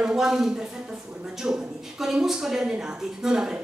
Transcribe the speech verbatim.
Uomini in perfetta forma, giovani, con i muscoli allenati, non avrebbero